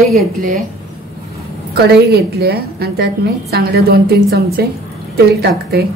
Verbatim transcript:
घेतले कढई घेतली आणि त्यात मी चांगले दोन तीन चमचे तेल टाकते।